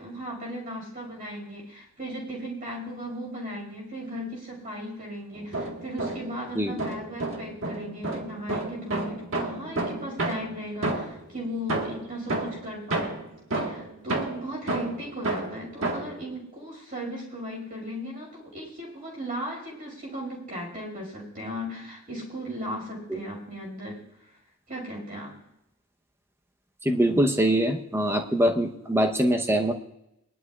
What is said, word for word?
हाँ, पहले नाश्ता बनाएंगे, फिर जो टिफिन पैक होगा वो बनाएंगे, फिर घर की सफाई करेंगे, फिर उसके बाद अपना जी। बैग वैग पैक करेंगे, फिर नहाएंगे धोएंगे, तो कहाँ इनके पास टाइम रहेगा कि वो इतना सब कुछ कर पाए। तो बहुत हेक्टिक हो जाता है। तो अगर इनको सर्विस प्रोवाइड कर लेंगे ना, तो एक ये बहुत लार्ज इंडस्ट्री को हम लोग कैटर कर सकते हैं और इसको ला सकते हैं अपने अंदर। क्या कहते हैं आप? जी बिल्कुल सही है। अ, आपकी बात बात से मैं सहमत